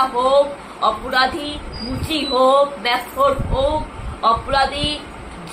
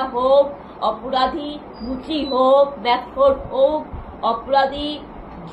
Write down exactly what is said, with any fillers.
হোক, অপরাধী মুচি হোক, ব্যাকফোর্ড হোক, অপরাধী